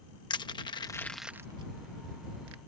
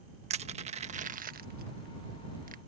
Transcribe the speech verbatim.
(no speech)